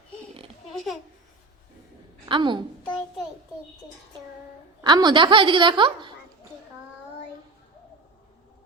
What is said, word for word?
আমু আমু দেখো এদিকে দেখো